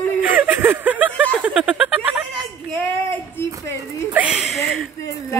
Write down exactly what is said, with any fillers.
Che perdiste